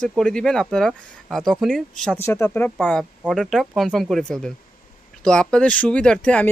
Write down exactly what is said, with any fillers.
করে দিবেন আপনারা, তখনই সাথে সাথে আপনারা অর্ডারটা কনফার্ম করে ফেলবেন। তো আপনাদের সুবিধার্থে আমি